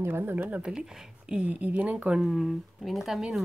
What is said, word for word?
llevando, ¿no? En la peli. Y, y vienen con... Viene también un...